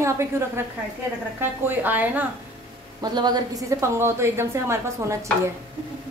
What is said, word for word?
यहाँ पे क्यों रख रखा है, इसलिए रख रखा है कोई आए ना, मतलब अगर किसी से पंगा हो तो एकदम से हमारे पास होना चाहिए।